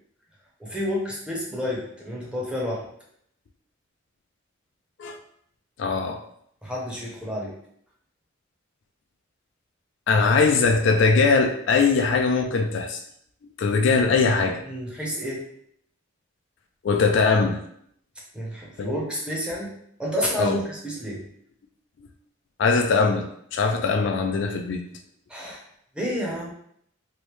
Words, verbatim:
وفي ورك سبيس برايفت اللي انت تقعد فيها لوحدك، اه. محدش يدخل عليك. انا عايزك تتجاهل اي حاجة ممكن تحصل، تتجاهل اي حاجة من حيث ايه؟ وتتأمل. من ح- في الورك سبيس يعني. انت اصلا عايز ورك اه، سبيس ليه؟ عايز اتأمل، مش عارف اتأمل عندنا في البيت. ليه يا عم؟